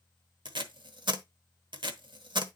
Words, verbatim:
(no speech)